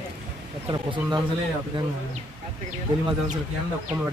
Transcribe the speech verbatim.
ඇත්තට පොසොන් දන්සලේ අපි දැන් දෙලිමල් දන්සල කියන්නේ ඔක්කොම